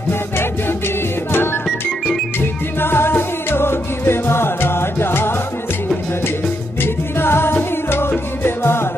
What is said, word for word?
निरोगी वेवा राजा सिंह रे निरोगी वेवा